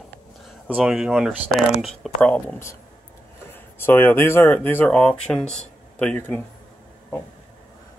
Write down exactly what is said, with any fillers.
as long as you understand the problems. So yeah, these are these are options that you can. Oh,